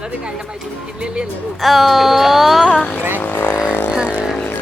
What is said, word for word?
แล้วยังไงทำไมถึงกินเล่นๆล่ะลูกเออ